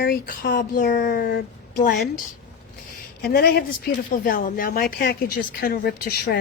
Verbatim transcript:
Berry Cobbler blend. And then I have this beautiful vellum. Now my package is kind of ripped to shreds.